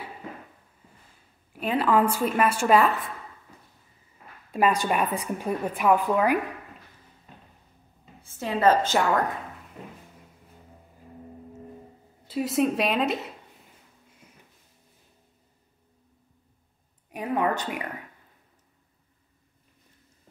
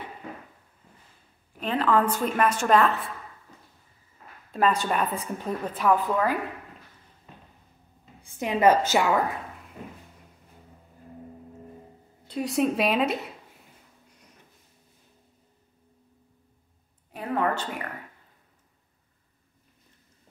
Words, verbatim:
and ensuite master bath. The master bath is complete with tile flooring, stand-up shower, two sink vanity, and large mirror.